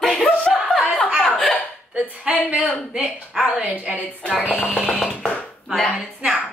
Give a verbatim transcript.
shout us out. The ten minute challenge, and it's starting five now. minutes now.